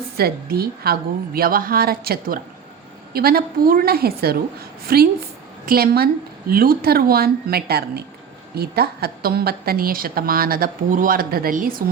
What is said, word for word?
ಸದ್ದಿ ಹಾಗೂ ವ್ಯವಹಾರ ಚತುರ. ಇವನ ಪೂರ್ಣ ಹೆಸರು ಫ್ರಿನ್ಸ್ ಕ್ಲೆಮನ್ ಲೂಥರ್ ವಾನ್ ಮೆಟರ್ನಿಕ್. ಈತ ಹತ್ತೊಂಬತ್ತನೆಯ ಶತಮಾನದ ಪೂರ್ವಾರ್ಧದಲ್ಲಿ ಸುಮಾರು